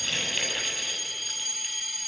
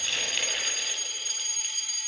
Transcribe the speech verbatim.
(no speech)